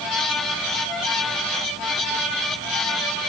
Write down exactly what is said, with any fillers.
(no speech)